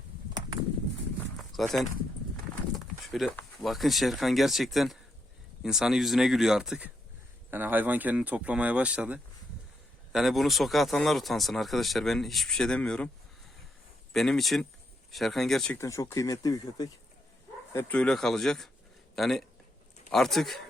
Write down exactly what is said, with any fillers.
Zaten şöyle bakın, Şerkan gerçekten insanın yüzüne gülüyor artık. Yani hayvan kendini toplamaya başladı. Yani bunu sokağa atanlar utansın arkadaşlar. Ben hiçbir şey demiyorum. Benim için Şerkan gerçekten çok kıymetli bir köpek. Hep de öyle kalacak. Yani artık